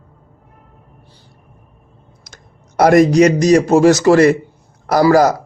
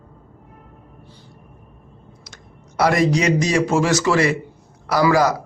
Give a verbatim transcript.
আর এই গেট দিয়ে প্রবেশ করে আমরা